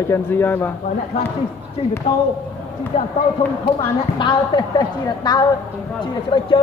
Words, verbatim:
chân gì ai mà rồi nè khoan chi chi về tô chi chẳng tô không không mà nè đau tê tê chi là đau chi là chơi chơi